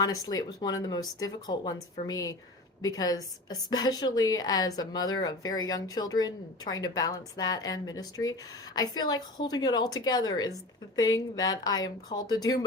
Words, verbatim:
Honestly, it was one of the most difficult ones for me because especially as a mother of very young children, trying to balance that and ministry, I feel like holding it all together is the thing that I am called to do